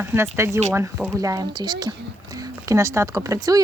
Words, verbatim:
на стадіон погуляємо трішки. Поки наш татко працює.